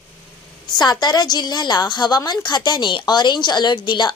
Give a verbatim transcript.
सातारा जिल्ह्याला हवामान खात्याने ऑरेंज अलर्ट दिला